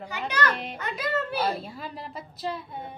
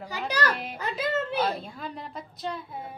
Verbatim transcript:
लगा के, और यहाँ मेरा बच्चा है।